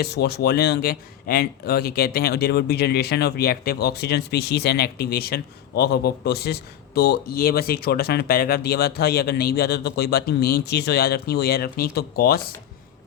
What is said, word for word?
Swollen होंगे and क्या कहते हैं there would be generation of reactive oxygen species and activation of apoptosis. तो ये बस एक छोटा सा पैराग्राफ दिया हुआ था, ये अगर नहीं भी आता तो कोई बात नहीं, मेन चीज़ जो याद रखनी वो याद रखनी है तो कॉस